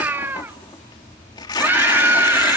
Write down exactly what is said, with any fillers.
(no speech)